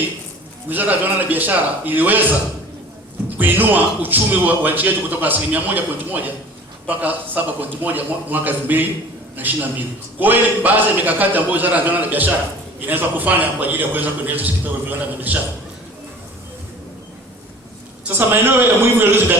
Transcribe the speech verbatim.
Wizara ya Viwanda na Biashara iliweza kuinua uchumi wa nchi yetu kutoka asilimia moja nukta moja mpaka saba nukta moja mwaka elfu mbili na ishirini na mbili. Kwa hiyo ni baadhi ya mikakati ambayo Wizara ya Viwanda na Biashara inaweza kufanya kwa ajili ya kuweza kuendeleza sekta ya viwanda na biashara. Sasa maeneo ya muhimu yaliyozingatia